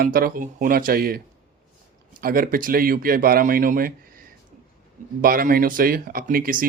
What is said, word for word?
अंतर हो, होना चाहिए। अगर पिछले यूपीआई बारह महीनों में बारह महीनों से अपनी किसी